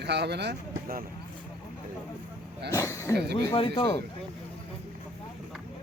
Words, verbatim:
খাওয়া হবে না? না না, পারি তো।